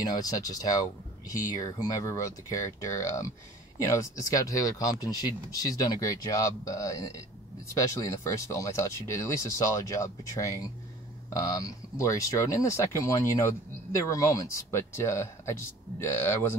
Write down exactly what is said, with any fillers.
You know, it's not just how he or whomever wrote the character. Um, you know, Scout Taylor Compton, she she's done a great job, uh, especially in the first film. I thought she did at least a solid job portraying um, Laurie Strode. In the second one, you know, there were moments, but uh, I just uh, I wasn't